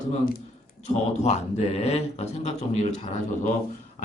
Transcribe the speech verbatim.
그러면 저 더 안 돼. 그러니까 생각 정리를 잘 하셔서